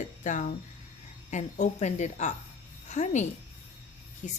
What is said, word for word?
it down and opened it up. Honey, he